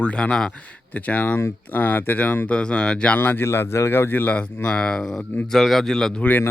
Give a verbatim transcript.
बुलढाणा, त्याच्यानंतर त्याच्यानंतर जालना जिल्हा, जळगाव जिल्हा जळगाव जिल्हा धुळे